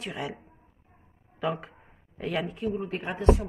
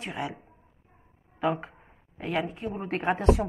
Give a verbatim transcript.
naturel. Donc, il y a une dégradation